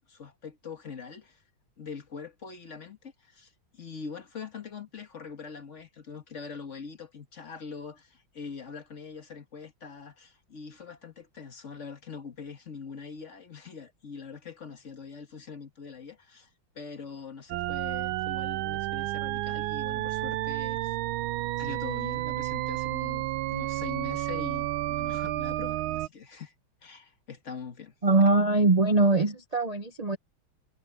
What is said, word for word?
su aspecto general del cuerpo y la mente. Y bueno, fue bastante complejo recuperar la muestra, tuvimos que ir a ver a los abuelitos, pincharlos, eh, hablar con ellos, hacer encuestas, y fue bastante extenso. La verdad es que no ocupé ninguna I A y, y la verdad es que desconocía todavía el funcionamiento de la I A, pero no sé, fue, fue igual una experiencia radical y bueno, por suerte salió todo bien. La presenté hace como unos seis meses y bueno, la aprobaron, así que estamos bien. Ay, bueno, eso está buenísimo.